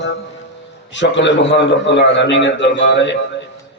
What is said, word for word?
সকলে মহান রব্বুল আলামিনের দরবারে